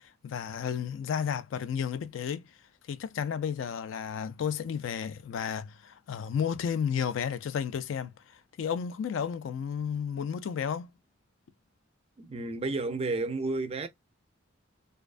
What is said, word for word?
và ra rạp và được nhiều người biết tới, thì chắc chắn là bây giờ là tôi sẽ đi về và ờ, mua thêm nhiều vé để cho gia đình tôi xem. Thì ông không biết là ông có muốn mua chung vé không? Ừ, bây giờ ông về ông mua vé